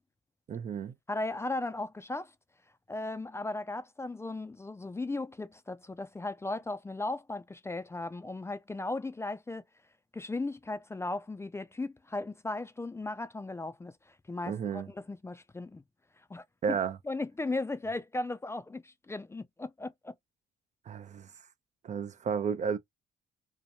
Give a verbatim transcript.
Mhm. Hat er, hat er dann auch geschafft. Ähm, aber da gab es dann so, ein, so, so Videoclips dazu, dass sie halt Leute auf eine Laufband gestellt haben, um halt genau die gleiche Geschwindigkeit zu laufen, wie der Typ halt in zwei Stunden Marathon gelaufen ist. Die meisten Mhm. konnten das nicht mal sprinten. Ja, Und ich bin mir sicher, ich kann das auch nicht sprinten. das ist, das ist verrückt. Also